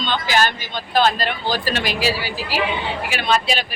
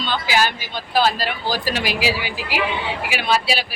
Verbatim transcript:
మా ఫ్యామిలీ మొత్తం అందరం పోతున్నాం ఎంగేజ్మెంట్ కి. ఇక్కడ మధ్యలో